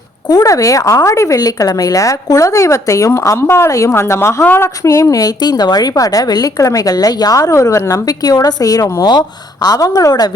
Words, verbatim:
கூடவே ஆடி வெள்ளிக்கிழமையில குலதெய்வத்தையும் அம்பாளையும் அந்த மகாலட்சுமியையும் நினைத்து இந்த வழிபாடை வெள்ளிக்கிழமைகளில் யார் ஒருவர் நம்பிக்கையோடு செய்கிறோமோ அவங்களோட